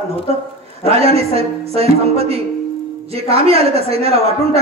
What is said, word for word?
नव्हतं. राजाने संपत्ती जे कामी आलं त्या सैन्याला वाटून